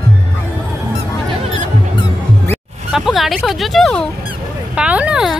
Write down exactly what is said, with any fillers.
बापू गाड़ी खोजुचु पाउनु